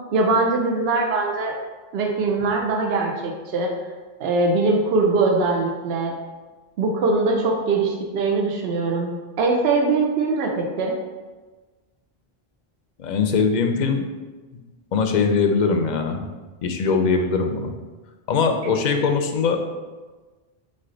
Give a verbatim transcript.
Yabancı diziler bence ve filmler daha gerçekçi. Eee, bilim kurgu özellikle. Bu konuda çok geliştiklerini düşünüyorum. En sevdiğin film ne peki? En sevdiğim film ona şey diyebilirim ya. Yeşil Yol diyebilirim buna. Ama o şey konusunda